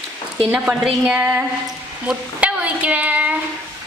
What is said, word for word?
என்ன பண்றீங்க? முட்டை உரிக்கிறேன்.